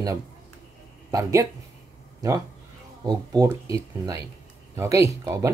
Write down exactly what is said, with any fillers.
na target, no? Og four eight nine. Okay, kauban